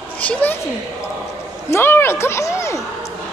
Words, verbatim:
She left me. Nora, come on.